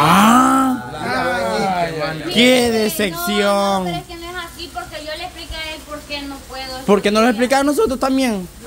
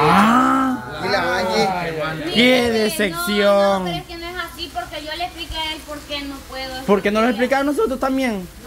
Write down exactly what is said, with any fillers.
¡Ah! ¡Qué decepción! No, pero es que no es así porque yo le expliqué a él por qué no puedo. ¿Por qué no lo explicamos nosotros también?